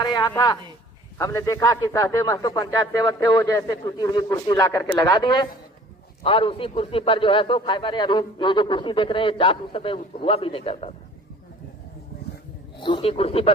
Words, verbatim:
हमारे यहाँ था, हमने देखा कि सहदेव महतो पंचायत सेवक थे, वो जैसे टूटी हुई कुर्सी ला करके लगा दिए और उसी कुर्सी पर जो है तो फाइबर है। अभी ये जो कुर्सी देख रहे हैं चाप उस समय हुआ भी नहीं करता था, टूटी कुर्सी पर